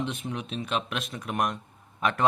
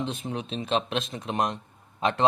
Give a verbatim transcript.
दशमलव तीन का प्रश्न क्रमांक आठवां